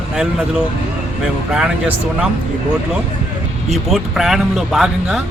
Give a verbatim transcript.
Nile నదిలో మేము ప్రయాణం చేస్తున్నాం ఈ బోట్లో. ఈ బోట్ ప్రయాణంలో భాగంగా